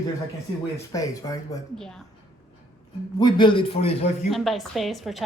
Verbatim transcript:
There's, I can see we're in space, right? But yeah, we build it for you. So if you and by space, we're